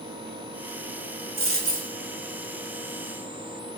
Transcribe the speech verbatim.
(no speech)